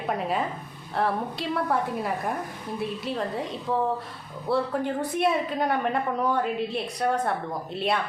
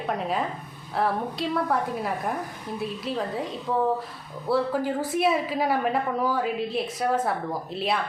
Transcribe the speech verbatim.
பண்ணுங்கள். முக்கியமாக பார்த்தீங்கன்னாக்கா இந்த இட்லி வந்து இப்போது ஒரு கொஞ்சம் ருசியாக இருக்குன்னா நம்ம என்ன பண்ணுவோம், ரெண்டு இட்லி எக்ஸ்ட்ராவாக சாப்பிடுவோம் இல்லையா.